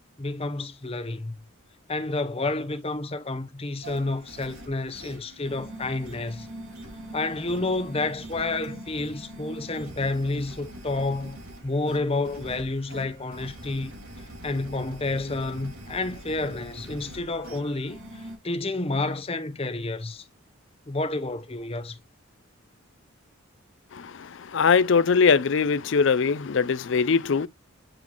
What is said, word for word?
becomes blurry, and the world becomes a competition of selfness instead of kindness. And you know, that's why I feel schools and families should talk more about values like honesty and compassion and fairness instead of only teaching marks and careers. What about you? Yes. I totally agree with you, Ravi. That is very true.